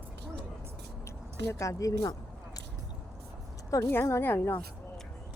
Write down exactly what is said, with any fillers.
บรรยากาศดีพี่น้องต้นนี้ยังเนาะเนี่ยนี่เนาะ